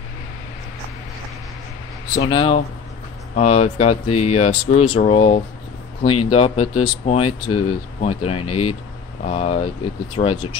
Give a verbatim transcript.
So now uh, I've got the uh, screws are all cleaned up at this point to the point that I need. Uh, it, the threads are